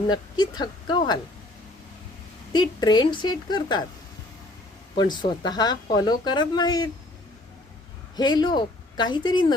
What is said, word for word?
नक्की थक्क व्हाल. ती ट्रेंड सेट करतात पण स्वतः फॉलो करत नाहीत. हे लोक काहीतरी